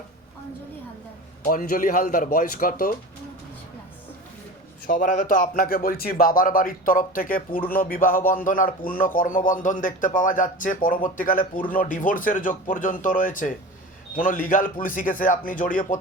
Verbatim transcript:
অঞ্জলি হালদার। অঞ্জলি হালদার, বয়স কত? সবার আগে তো আপনাকে বলছি বাবার বাড়ির তরফ থেকে পূর্ণ বিবাহ বন্ধন আর পূর্ণ কর্মবন্ধন দেখতে পাওয়া যাচ্ছে। পরবর্তীকালে পূর্ণ ডিভোর্সের যোগ পর্যন্ত রয়েছে। কোনো লিগাল পুলিশি কেসে আপনি জড়িয়ে